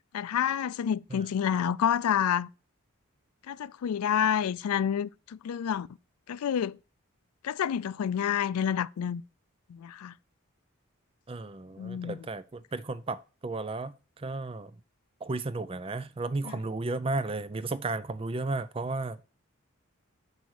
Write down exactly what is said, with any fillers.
แต่ถ้าสนิทจริงๆแล้วก็จะก็จะคุยได้ฉะนั้นทุกเรื่องก็คือก็สนิทกับคนง่ายในระดับหนึ่งอย่างเงี้ยค่ะเอออืแต่มแต่คุณเป็นคนปรับตัวแล้วก็คุยสนุกอะนะแล้วมีความรู้ค่ะเยอะมากเลยมีประสบการณ์ความรู้เยอะมากเพราะว่า